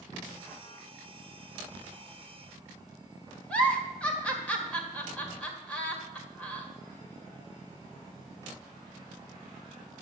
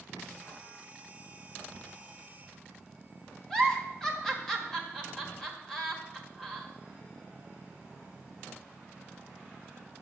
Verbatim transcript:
(no speech)